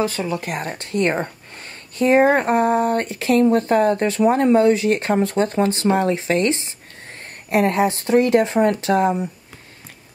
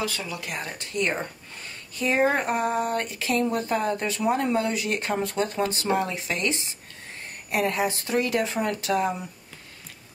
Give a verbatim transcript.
Closer look at it here. Here, uh, it came with, uh, there's one emoji it comes with, one smiley face, and it has three different um,